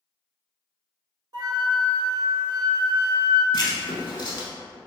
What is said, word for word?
(no speech)